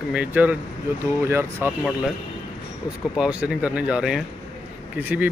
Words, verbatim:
Major जो दो हज़ार सात मॉडल है उसको पावर स्टीयरिंग करने जा रहे हैं। किसी भी